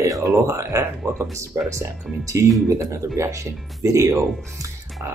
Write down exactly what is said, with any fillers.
Hey, aloha and welcome. This is Brother Sam coming to you with another reaction video. Uh,